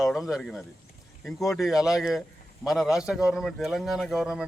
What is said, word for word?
రావడం జరిగినది. ఇంకోటి అలాగే మన రాష్ట్ర గవర్నమెంట్ తెలంగాణ గవర్నమెంట్